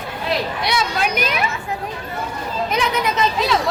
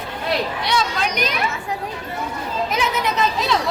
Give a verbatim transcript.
એ બની એલા તને કઈ